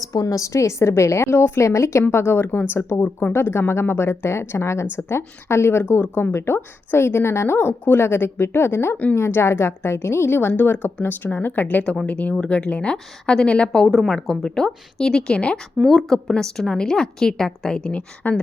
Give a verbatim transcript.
Spoon ಅಷ್ಟು ಹೆಸರುಬೇಳೆ low ಫ್ಲೇಮಲ್ಲಿ ಕೆಂಪಾಗೋವರೆಗೂ ಒಂದು ಸ್ವಲ್ಪ ಹುರ್ಕೊಂಡು ಅದು ಘಮ ಘಮ ಬರುತ್ತೆ, ಚೆನ್ನಾಗಿ ಅನಿಸುತ್ತೆ, ಅಲ್ಲಿವರೆಗೂ ಹುರ್ಕೊಂಡ್ಬಿಟ್ಟು ಸೊ ಇದನ್ನು ನಾನು ಕೂಲ್ ಆಗೋದಕ್ಕೆ ಬಿಟ್ಟು ಅದನ್ನು ಜಾರ್ಗೆ ಹಾಕ್ತಾ ಇದ್ದೀನಿ. ಇಲ್ಲಿ ಒಂದೂವರೆ ಕಪ್ನಷ್ಟು ನಾನು ಕಡಲೆ ತೊಗೊಂಡಿದ್ದೀನಿ, ಹುರ್ಗಡ್ಲೆನ, ಅದನ್ನೆಲ್ಲ ಪೌಡ್ರ್ ಮಾಡ್ಕೊಂಡ್ಬಿಟ್ಟು ಇದಕ್ಕೇನೆ ಮೂರು ಕಪ್ನಷ್ಟು ನಾನಿಲ್ಲಿ ಅಕ್ಕಿ ಹಿಟ್ಟು ಹಾಕ್ತಾ ಇದ್ದೀನಿ. ಅಂದರೆ